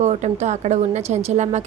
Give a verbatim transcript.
పోవటంతో అక్కడ ఉన్న చంచలమ్మకి